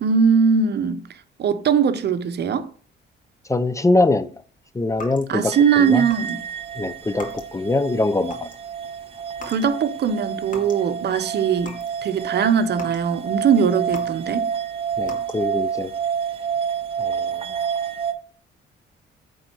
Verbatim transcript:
음, 어떤 거 주로 드세요? 저는 신라면이요. 신라면, 아, 불닭볶음면, 신라면. 네, 불닭볶음면 이런 거 먹어요. 불닭볶음면도 맛이 되게 다양하잖아요. 엄청 여러 개 있던데. 네, 그리고 이제 어,